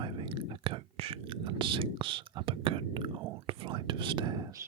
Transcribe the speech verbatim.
driving a coach and six up a good old flight of stairs.